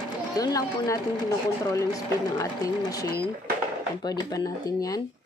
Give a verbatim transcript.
Doon lang po natin kinokontrol yung speed ng ating machine. Kung pwede pa natin yan